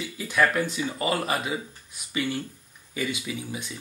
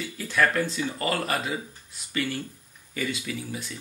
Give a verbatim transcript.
It happens in all other spinning, air spinning machines.